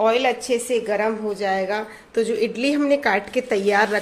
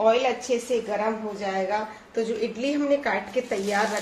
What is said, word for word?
oil अच्छे से गर्म हो जाएगा तो जो इडली हमने काट के तैयार